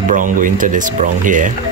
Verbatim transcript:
bronze, go into this bronze here.